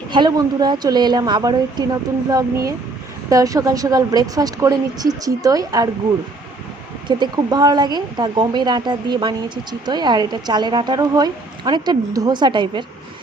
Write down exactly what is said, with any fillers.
Hello বন্ধুরা, চলে এলাম আবারও একটি নতুন ব্লগ নিয়ে। তো সকাল সকাল ব্রেকফাস্ট করে নিচ্ছি চিতই আর গুড়। খেতে খুব ভালো লাগে। এটা গমের আটা দিয়ে বানিয়েছি চিতই, আর এটা চালের আটারও হয়, অনেকটা ধোসা টাইপের।